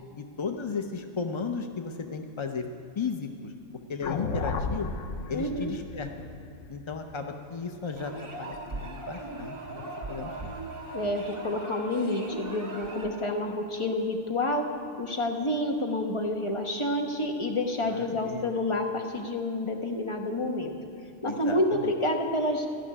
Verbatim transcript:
E todos esses comandos que você tem que fazer físicos, porque ele é interativo, eles te Uhum. despertam. Então acaba que isso já atrapalha bastante pra você poder dormir. É, eu vou colocar um limite, viu? Vou começar uma rotina, um ritual, um chazinho, tomar um banho relaxante e deixar de usar o Maravilha. celular a partir de um determinado momento. Nossa, muito Exatamente. obrigada pelas